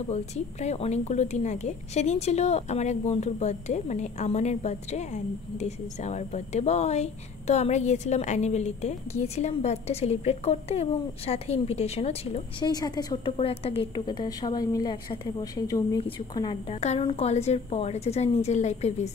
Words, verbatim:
বলছি প্রায় অনেকগুলো দিন আগে। সেদিন ছিল আমার এক বন্ধুর বার্থডে, মানে আমানের birthday, and this is our birthday boy. তো আমরা গিয়েছিলাম অ্যানিভেলিতে, গিয়েছিলাম বার্থডে সেলিব্রেট করতে এবং সাথে ইনভিটেশনও ছিল। সেই সাথে ছোট্ট করে একটা গেট টুগেদার, সবাই মিলে একসাথে বসে জমিয়ে কিছুক্ষণ আড্ডা, কারণ কলেজের পর যে যার নিজের লাইফে বিজি।